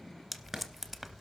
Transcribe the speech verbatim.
(no speech)